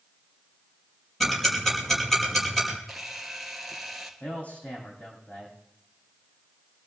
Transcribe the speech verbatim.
They all stammer, don't they?